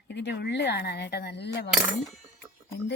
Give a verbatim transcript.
ഇതിൻ്റെ ഉള്ളിൽ കാണാനായിട്ടോ നല്ല ഭംഗി. എന്ത്